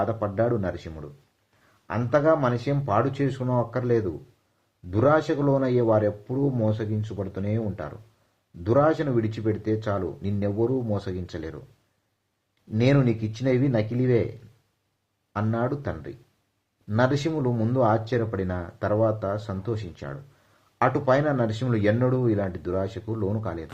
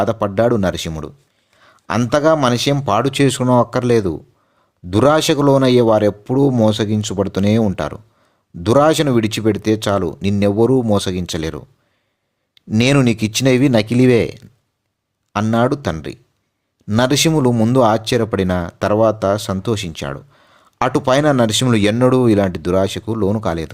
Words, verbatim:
బాధపడ్డాడు నరసింహుడు. అంతగా మనసేం పాడు చేసుకునో అక్కర్లేదు. దురాశకు లోనయ్యే వారెప్పుడూ మోసగించబడుతూనే ఉంటారు. దురాశను విడిచిపెడితే చాలు, నిన్నెవ్వరూ మోసగించలేరు. నేను నీకు ఇచ్చినవి నకిలీవే అన్నాడు తండ్రి. నరసింహులు ముందు ఆశ్చర్యపడిన తర్వాత సంతోషించాడు. అటుపైన నరసింహులు ఎన్నడూ ఇలాంటి దురాశకు లోను కాలేదు.